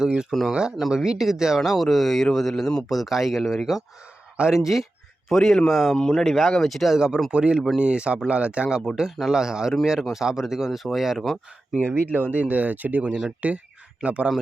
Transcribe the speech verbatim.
Use பண்ணுவாங்க. நம்ம வீட்டுக்கு தேவைன்னா ஒரு இருபதுலேருந்து முப்பது காய்கள் வரைக்கும் அரிஞ்சு பொரியல் ம முன்னாடி வேக வச்சுட்டு அதுக்கப்புறம் பொரியல் பண்ணி சாப்பிட்லாம். அதில் தேங்காய் போட்டு நல்லா அருமையாக இருக்கும், சாப்பிட்றதுக்கு வந்து சுவையாக இருக்கும். நீங்கள் வீட்டில் வந்து இந்த செடியை கொஞ்சம் நட்டு நல்லா பராமரி